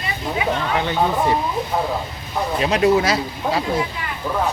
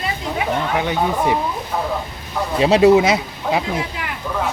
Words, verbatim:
สองแพ็คละยี่สิบเดี๋ยวมาดูนะแป๊บนึง